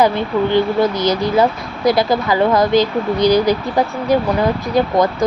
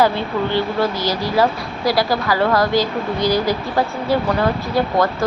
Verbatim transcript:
আমি ফুলগুলো দিয়ে দিলাম। তো এটাকে ভালোভাবে একটু ডুবিয়ে দেবো। দেখতেই পাচ্ছেন যে মনে হচ্ছে যে কত